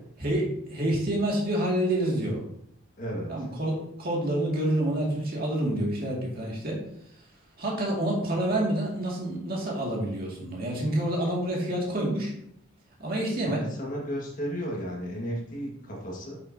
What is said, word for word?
H T M L diyor hallederiz diyor. Evet. Tamam, kod, kodlarını görürüm, ona her türlü şey alırım diyor, bir şeyler diyor falan işte. Hakikaten ona para vermeden nasıl nasıl alabiliyorsun onu? Yani çünkü orada adam buraya fiyat koymuş ama H T M L. Sana gösteriyor yani N F T kafası.